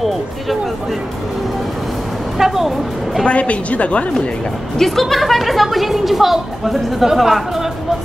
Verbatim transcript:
Seja fazer. Tá bom. Você é... tá arrependida agora, mulher? Desculpa, não vai trazer o pudimzinho de volta. Você precisa eu falar.